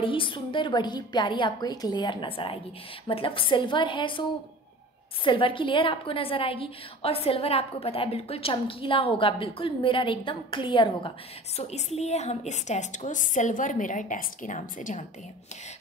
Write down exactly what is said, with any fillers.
बड़ी सुंदर, बड़ी प्यारी आपको एक लेयर नज़र आएगी। मतलब सिल्वर है सो सिल्वर की लेयर आपको नज़र आएगी, और सिल्वर आपको पता है बिल्कुल चमकीला होगा, बिल्कुल मिरर एकदम क्लियर होगा। सो इसलिए हम इस टेस्ट को सिल्वर मिरर टेस्ट के नाम से जानते हैं।